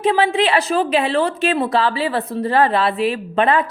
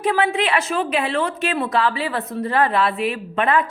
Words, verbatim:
मुख्यमंत्री अशोक गहलोत के मुकाबले वसुंधरा राजे बड़ा